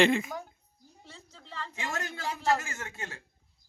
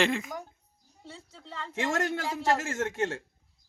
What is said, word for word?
हे ओरिजिनल तुमच्या घरी जर केलं